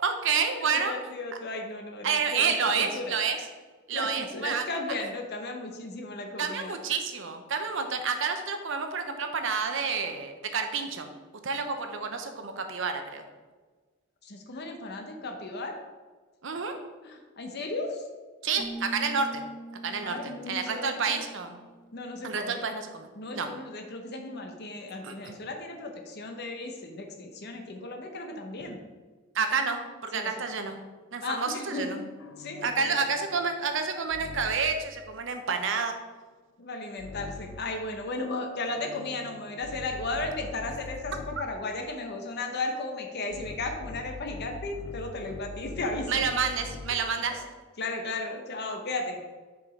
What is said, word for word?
Ok, bueno, Ay, no, no, no eh, eh, quiero lo es, lo es, lo es. Bueno, Es cambiando, cambia muchísimo la cambia comida. muchísimo, cambia un montón. Acá nosotros comemos, por ejemplo, empanada de, de carpincho. Ustedes lo, lo conocen como capibara, creo. ¿Ustedes comen empanadas en capibara? Ujú. ¿En serio? Sí, acá en el norte, acá en el norte. Ay, En no el resto del sabía. país no. No, no En se el resto del come. país no se come. No, eso No. no, creo que ese animal tiene, aquí en Venezuela tiene protección de, de extinción, aquí en Colombia creo que también. Acá no, porque acá Sí, está sí. lleno. En Ah, Formosa está lleno. sí, Acá, lo- acá se comen, acá se comen escabeche, se comen empanadas. para alimentarse. Ay, bueno, bueno, bueno, ya hablas de comida, no me voy a ir a hacer algo. Voy a intentar hacer esta sopa paraguaya que me dejó sonando a ver cómo me queda. Y si me queda como una arepa gigante, te lo te lo digo a ti, te aviso. Me lo mandes, me lo mandas. Claro, claro, chao, quédate.